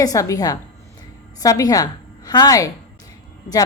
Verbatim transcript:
Sabiha Sabiha high